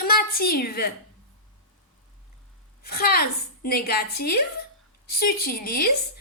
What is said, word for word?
affirmative. Phrase négative s'utilise